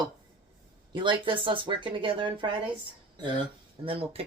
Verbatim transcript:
You like this, us working together on Fridays? Yeah. And then we'll pick